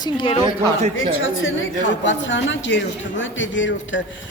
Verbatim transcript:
Երրորդը։ Վերջացել ենք, բացարանանք երրորդը, որովհետև երրորդը